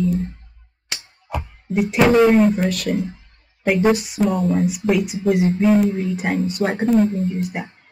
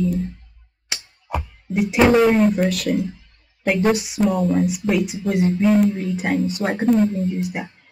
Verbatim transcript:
the tailoring version, like those small ones, but it was really really tiny, so I couldn't even use that.